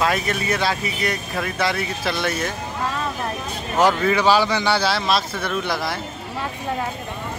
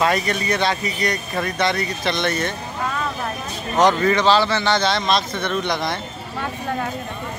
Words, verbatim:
भाई के लिए राखी की खरीदारी की चल रही है। हाँ भाई। और भीड़ भाड़ में ना जाएं, मास्क जरूर लगाएं। मास्क लगा के रखें।